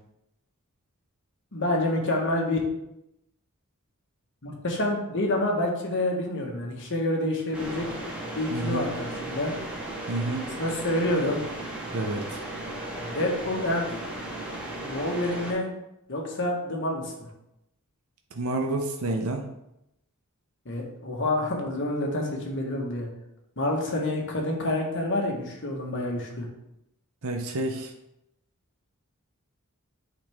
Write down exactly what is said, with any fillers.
Bence mükemmel bir muhteşem değil ama belki de bilmiyorum yani kişiye göre değişebilecek bir Hı ikili hı. var karşımda. Hı hı. Sana söylüyorum. Evet. Deadpool and Wolverine mi yoksa The Marvels mı? The Marvels ne lan? E, oha o zaman zaten seçim belli oldu ya. Marvels hani kadın karakter var ya güçlü olan bayağı güçlü. Ha, şey